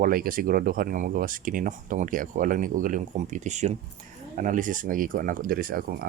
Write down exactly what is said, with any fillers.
walay kasiguraduhan nga magawas kini no tungod kay ako alang ning ugal yung computation analysis nga giko nako diri sa akong